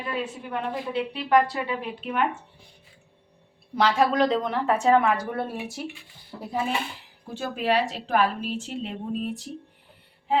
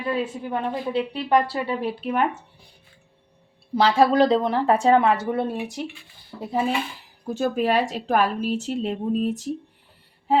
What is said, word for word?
একটা রেসিপি বানাবো। এটা দেখতেই পাচ্ছ, এটা ভেটকি মাছ, মাথাগুলো দেবো না, তাছাড়া মাছগুলো নিয়েছি। এখানে কুচো পেঁয়াজ, একটু আলু নিয়েছি, লেবু নিয়েছি, হ্যাঁ